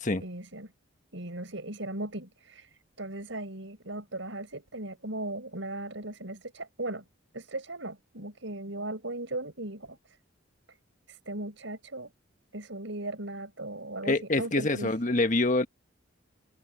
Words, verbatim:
Sí. y, se- y nos hi- hicieran motín. Entonces ahí la doctora Halsey tenía como una relación estrecha, bueno, estrecha no, como que vio algo en John y dijo, este muchacho es un líder nato o algo Eh, así, Es que aunque es eso, pues, le vio